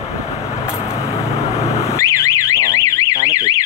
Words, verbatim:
การไม่ติด